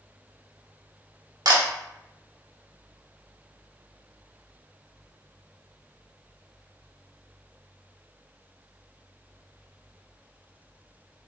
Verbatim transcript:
(no speech)